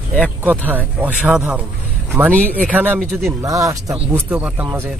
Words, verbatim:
এক কথায় অসাধারণ। মানে এখানে আমি যদি না আসতাম বুঝতেও পারতাম না যে